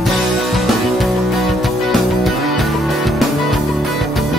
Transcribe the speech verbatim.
(no speech)